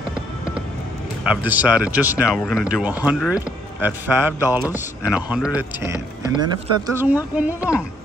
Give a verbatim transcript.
I've decided just now we're gonna do a hundred at five dollars and a hundred at ten. And then if that doesn't work, we'll move on.